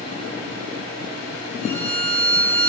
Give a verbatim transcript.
(no speech)